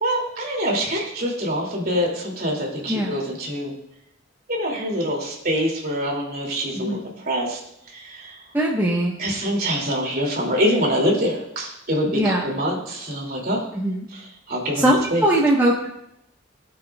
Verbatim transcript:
Well, I don't know, she kinda drifted off a bit. Sometimes I think she Yeah. goes into, you know, her little space where I don't know if she's a Mhm. little depressed. Could be. 'Cause sometimes I don't hear from her. Even when I lived there, it would be a Yeah. couple months, and I'm like, "Oh, Mhm. how can Some this be?" people even go